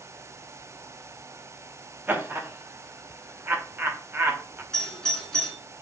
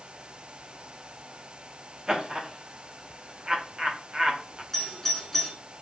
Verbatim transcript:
(no speech)